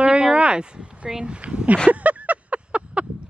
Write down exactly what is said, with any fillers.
Where are your eyes? Green.